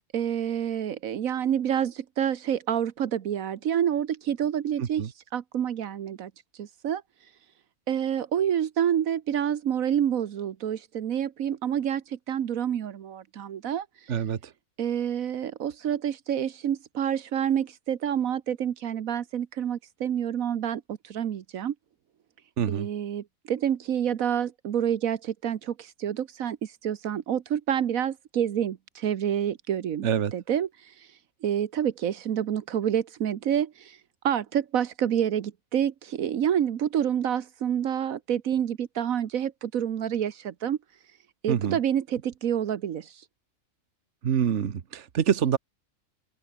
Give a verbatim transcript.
Eee, yani, birazcık da şey, Avrupa'da bir yerdi. Yani, orada kedi Hı olabileceği hı. hiç aklıma gelmedi açıkçası. Eee, o yüzden de biraz moralim bozuldu. İşte, ne yapayım ama gerçekten duramıyorum o ortamda. Evet. Eee, o sırada, işte, eşim sipariş vermek istedi ama dedim ki, hani, "Ben seni kırmak istemiyorum ama ben oturamayacağım." Hı hı. Eee, dedim ki ya da burayı gerçekten çok istiyorduk, sen istiyorsan otur, ben biraz gezeyim, çevreyi göreyim Evet. dedim. Eee, tabii ki eşim de bunu kabul etmedi. Artık başka bir yere gittik. Eee, yani bu durumda aslında dediğin gibi daha önce hep bu durumları yaşadım. Hı Eee, bu hı. da beni tetikliyor olabilir. Hımm. Peki